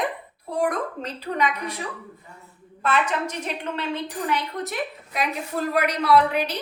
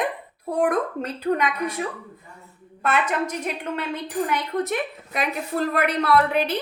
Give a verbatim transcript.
થોડું મીઠું નાખીશું. પાંચ ચમચી જેટલું મેં મીઠું નાખ્યું છે, કારણ કે ફૂલવડીમાં ઓલરેડી